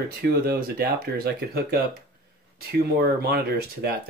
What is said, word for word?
two of those adapters, I could hook up two more monitors to that.